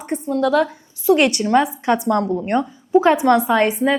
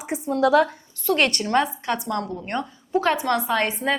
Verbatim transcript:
kısmında da su geçirmez katman bulunuyor. Bu katman sayesinde